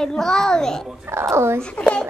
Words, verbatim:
Love it. Oh, it's